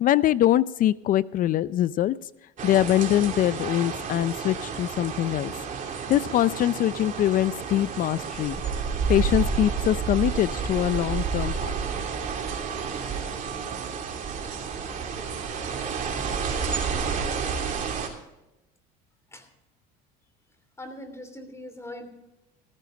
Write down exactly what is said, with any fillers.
When they don't seek quick rela- results, they abandon their aims and switch to something else. This constant switching prevents deep mastery. Patience keeps us committed to a long term. Another interesting thing is how